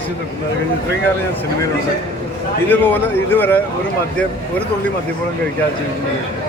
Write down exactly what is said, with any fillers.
ഇത്രയും കാലം ഞാൻ സിനിമയിലുണ്ട്. ഇതുപോലെ ഇതുവരെ ഒരു മദ്യം ഒരു തുള്ളി മദ്യം പോലും കഴിക്കാതെ ജീവിക്കുന്നത്